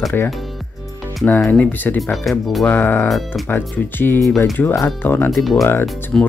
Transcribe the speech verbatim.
ya. Nah ini bisa dipakai buat tempat cuci baju atau nanti buat jemur